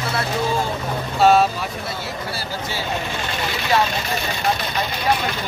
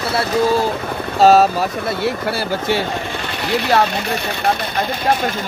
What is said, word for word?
जो माशाल्लाह ये खड़े बच्चे, ये भी आप मुंडे चेक कर रहे हैं, क्या पैसे